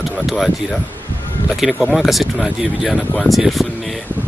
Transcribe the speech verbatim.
tunatoa ajira, lakini kwa mwaka sisi tunaajiri vijana kuanzia elfu nne